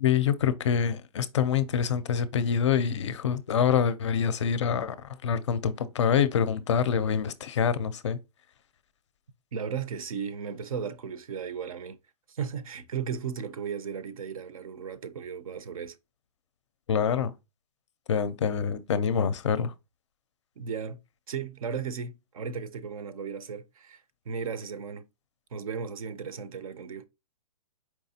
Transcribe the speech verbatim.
Y yo creo que está muy interesante ese apellido y jus- ahora deberías ir a hablar con tu papá y preguntarle o investigar, no sé. La verdad es que sí, me empezó a dar curiosidad igual a mí. Creo que es justo lo que voy a hacer ahorita, ir a hablar un rato con mi papá sobre eso. Claro, te, te, te animo a hacerlo. Ya, sí, la verdad es que sí. Ahorita que estoy con ganas lo voy a ir a hacer. Mil gracias, hermano. Nos vemos, ha sido interesante hablar contigo.